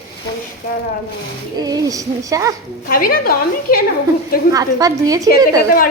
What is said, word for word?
পরিষ্কার আলো। ইস নিশা খাবি না তো? আমি খেয়ে নেবো ঘুরতে ঘুরতে। হাত পা ধুয়েছি তো?